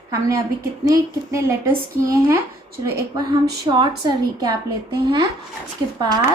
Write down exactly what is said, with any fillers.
हमने अभी कितने कितने लेटर्स किए हैं, चलो एक बार हम शॉर्ट सा रिकैप लेते हैं। उसके बाद